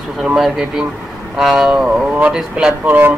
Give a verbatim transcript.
social marketing, uh, what is platform,